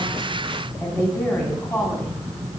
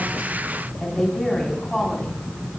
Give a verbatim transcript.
and they vary in quality.